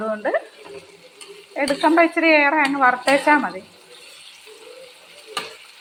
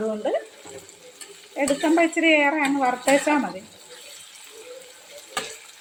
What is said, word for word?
അതുകൊണ്ട് എടുക്കുമ്പോൾ ഇച്ചിരി ഏറെ അങ്ങ് വറുത്തേച്ചാൽ മതി.